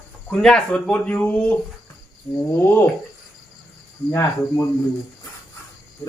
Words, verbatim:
คุณย่าสวดมนต์อยู่โอ้คุณย่าสวดมนต์อยู่